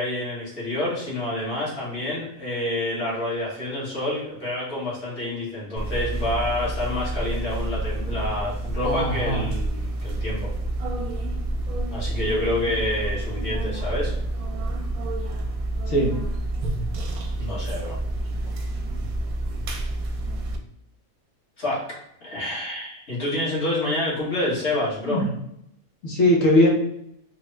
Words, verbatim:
hay en el exterior, sino además también eh, la radiación del sol pega con bastante índice, entonces va a estar más caliente aún la, la ropa oh. que, el, que el tiempo. Así que yo creo que es suficiente, ¿sabes? Sí. No sé, bro. Fuck. Y tú tienes entonces mañana el cumple del Sebas, bro. Sí, qué bien.